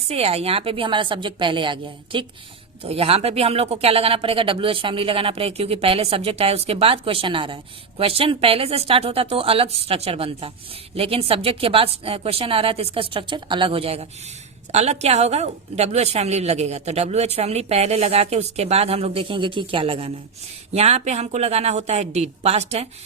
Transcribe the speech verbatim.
से आया, यहाँ पे भी हमारा सब्जेक्ट पहले आ गया है, ठीक। तो यहाँ पे भी हम लोग को क्या लगाना पड़ेगा, डब्ल्यू एच फैमिली लगाना पड़ेगा, क्योंकि पहले सब्जेक्ट आया उसके बाद क्वेश्चन आ रहा है। क्वेश्चन पहले से स्टार्ट होता तो अलग स्ट्रक्चर बनता, लेकिन सब्जेक्ट के बाद क्वेश्चन आ रहा है तो इसका स्ट्रक्चर अलग हो जाएगा। अलग क्या होगा, डब्ल्यू एच फैमिली लगेगा। तो डब्ल्यू एच फैमिली पहले लगा के उसके बाद हम लोग देखेंगे कि क्या लगाना है। यहाँ पे हमको लगाना होता है डिड, पास्ट है